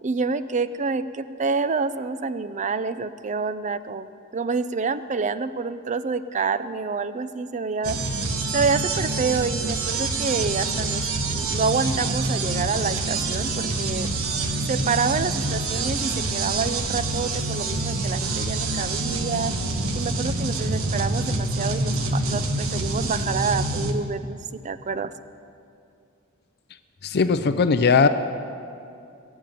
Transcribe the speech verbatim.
Y yo me quedé como de: "¿Qué pedo? ¿Somos animales o qué onda?". Como como si estuvieran peleando por un trozo de carne o algo así, se veía se veía superfeo, y me acuerdo que hasta nos no aguantamos a llegar a la estación porque se paraba en las estaciones y se quedaba ahí un ratote por lo mismo de que la gente ya no cabía. Y me acuerdo que nos desesperamos demasiado y nos pa nos preferimos bajar a pedir Uber, no sé si te acuerdas. Sí, pues fue cuando ya